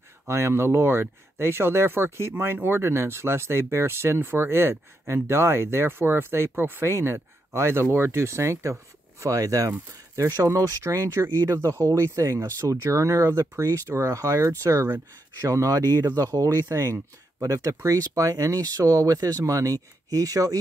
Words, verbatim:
I am the Lord. They shall therefore keep mine ordinance, lest they bear sin for it, and die. Therefore, if they profane it, I, the Lord, do sanctify them. There shall no stranger eat of the holy thing. A sojourner of the priest or a hired servant shall not eat of the holy thing. But if the priest buy any soul with his money, he shall eat